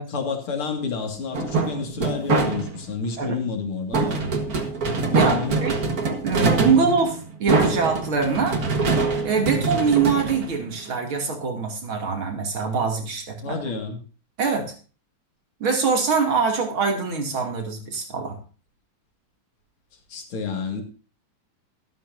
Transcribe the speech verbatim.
kabak falan bile aslında artık çok endüstriyel bir yere dönüşmüş sanırım. Hiç Evet. bulunmadım orada. Ya, e, bungalov yapıcı hatlarına e, beton mimari girmişler yasak olmasına rağmen mesela bazı işletmeler. Hadi ya. Evet. Ve sorsan aa çok aydın insanlarız biz falan. İşte yani